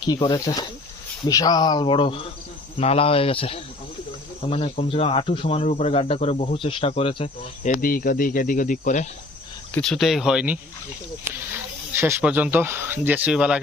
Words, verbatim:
কি করেছে, বিশাল বড় নালা হয়ে গেছে, মানে কমসে কম আঁটু সমানের উপরে গাড্ডা করে বহু চেষ্টা করেছে, এদিক এদিক এদিক এদিক করে কিছুতেই হয়নি। শেষ পর্যন্ত জেসিবি বালা